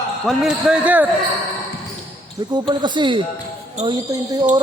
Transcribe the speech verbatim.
One minute na higit. May kupal kasi. Oh, ito, ito yung oras.